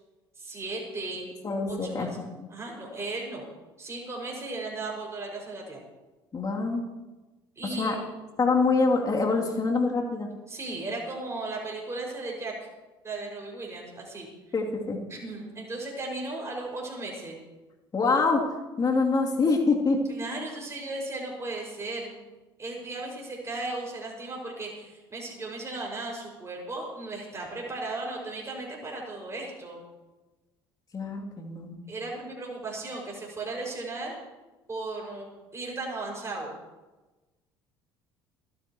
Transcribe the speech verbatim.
siete, sei, ocho sette. meses. Ajá, no, él no. Cinco meses y él andaba por toda la casa gateando. Wow. Y, o sea, estaba muy evol evolucionando muy rápido. Sí, era como la película esa de Jack, la de Robin Williams, así. Sí, sí, sí. Entonces caminó a los ocho meses. ¡Wow! No, no, no, sí. Claro, entonces yo decía, no puede ser. El día a ver si se cae o se lastima, porque me, yo mencionaba nada, su cuerpo no está preparado anatómicamente para todo esto. Claro que no. Era mi preocupación, que se fuera a lesionar por ir tan avanzado.